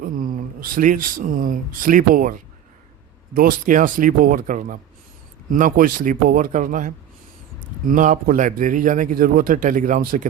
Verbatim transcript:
sleep sleep over, दोस्त के यहाँ स्लीप ओवर करना, ना कोई स्लीप ओवर करना है, ना आपको लाइब्रेरी जाने की ज़रूरत है टेलीग्राम से